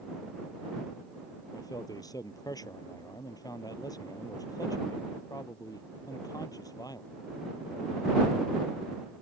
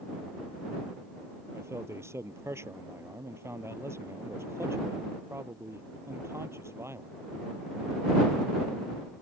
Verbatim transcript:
I felt a sudden pressure on my arm and found that Lessingham was clutching me with probably unconscious violence.